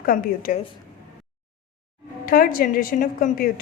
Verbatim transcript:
computers. Third generation of computers.